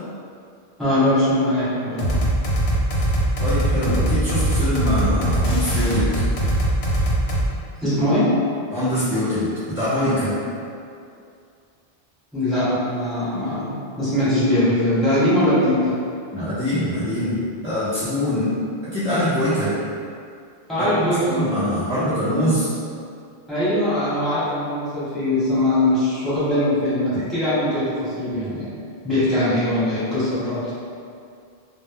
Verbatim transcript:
Halo, Szymonek. Poi il çözümler ist mooi? Anders geodet. Da moika. لا ما ما ما سمعتش بيها قبل كده، ده قديم ولا جديد؟ قديم قديم آه سمون. اكيد عارف بويكا. عارف بويكا. سمون آه حرب كرموز. ايوه هو عارف ان هو مثل فيه، بس انا مش واخد بالي من الفيلم. ما تحكي لي عنه كده تفاصيل، يعني بيحكي عن ايه ولا ايه القصه بتاعته؟